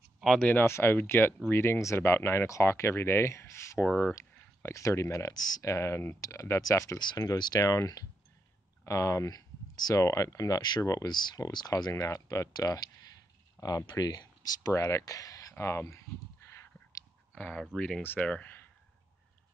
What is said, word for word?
oddly enough, I would get readings at about nine o'clock every day for like thirty minutes, and that's after the sun goes down. Um, so I, I'm not sure what was what was causing that, but uh, uh, pretty sporadic um, uh, readings there.